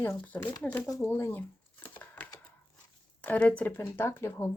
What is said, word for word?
І абсолютно задоволені. Рицарь Пентаклів говорить